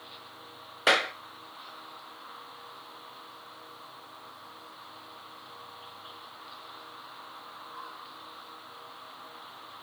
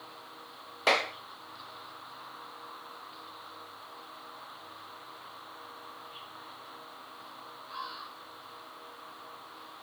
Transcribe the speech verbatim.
(no speech)